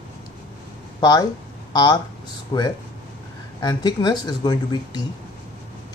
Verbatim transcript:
pi r square, and thickness is going to be t.